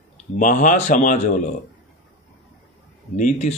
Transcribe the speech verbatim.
మహాసమాజంలో నీతి